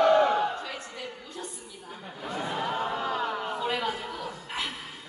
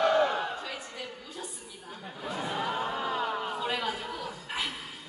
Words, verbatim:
저희 집에 모셨습니다. 그래가지고